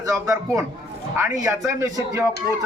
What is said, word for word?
जबाबदार कोण आणि याचा मेसेज जेव्हा पोहोच